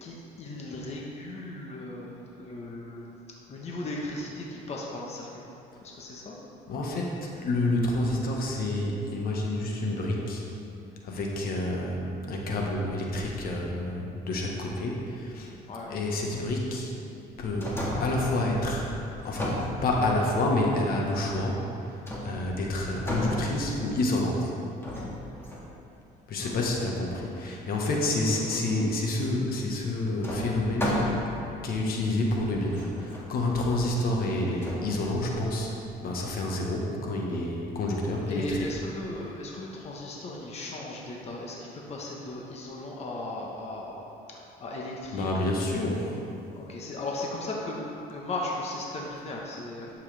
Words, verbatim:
qu'il régule le, le, le niveau d'électricité qui passe par le circuit. Est-ce que c'est ça? En fait, le, le transistor, c'est, imagine juste une brique avec euh, un câble électrique euh, de chaque côté. Ouais. Et cette brique peut à la fois être, enfin, pas à la fois, mais elle a le choix euh, d'être conductrice ou isolante. Je ne sais pas si tu as compris. Et en fait, c'est, c'est, c'est, ce, c'est ce phénomène qui est utilisé pour le bit. Quand un transistor est isolant, je pense, ben ça fait un zéro quand il est conducteur électrique. Est-ce que, le, est-ce que le transistor il change d'état? Est-ce qu'il peut passer de isolant à, à, à électrique? Ben, bien sûr. Okay, c'est, alors c'est comme ça que marche le système binaire. C'est...